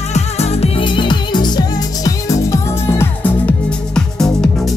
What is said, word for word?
(no speech)